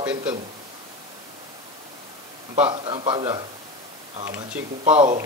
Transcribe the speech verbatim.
Phantom. Nampak? Tak nampak dah. Ha, mancing kupau